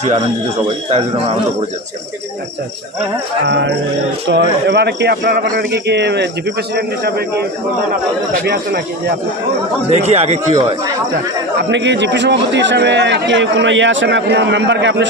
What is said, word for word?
আনন্দিত সবাই, তাই জন্য আমরা আনন্দ করে যাচ্ছি। আচ্ছা আচ্ছা। আর তো এবারে কি আপনারা আপনার কি কি জিপি প্রেসিডেন্ট হিসাবে কি আপনাদের দাবি আছে নাকি যে আপনি দেখি আগে কি হয়? আচ্ছা, আপনি কি জিপি সভাপতি হিসাবে কি কোনো ইয়ে আসে না, কোনো মেম্বারকে আপনি